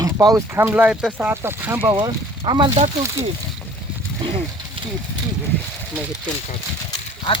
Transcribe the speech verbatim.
पाऊस थांबलाय तसं आता थांबावं. आम्हाला दाखव की आता